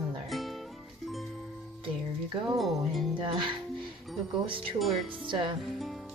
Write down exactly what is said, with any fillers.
There you go, and uh, it goes towards uh,